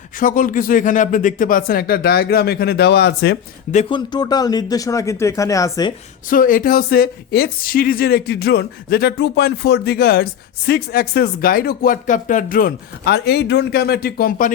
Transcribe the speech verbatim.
সকল কিছু এখানে আপনি দেখতে পাচ্ছেন, একটা ডায়াগ্রাম এখানে দেওয়া আছে। দেখুন টোটাল নির্দেশনা কিন্তু এখানে আছে। সো এটা হচ্ছে এক্স সিরিজের একটি ড্রোন, যেটা two point four gigahertz six access gyro quadcopter drone. আর এই ড্রোন ক্যামেরাটি কোম্পানি